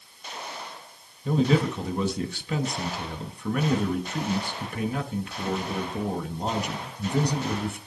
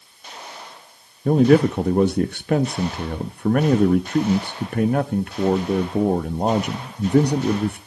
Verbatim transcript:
The only difficulty was the expense entailed, for many of the retreatants could pay nothing toward their board and lodging, and Vincent would